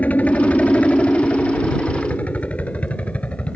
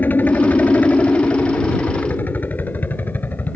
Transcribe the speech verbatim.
(no speech)